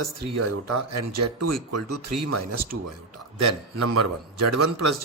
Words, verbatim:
three iota and Z two equal to three minus two iota. Then number one, Z one plus